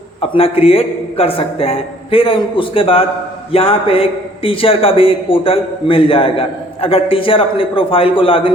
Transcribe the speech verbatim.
अपना क्रिएट कर सकते हैं। फिर उसके बाद यहाँ पे एक टीचर का भी एक पोर्टल मिल जाएगा। अगर टीचर अपने प्रोफाइल को लॉगिन